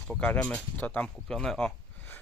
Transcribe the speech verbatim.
pokażemy co tam kupione. O,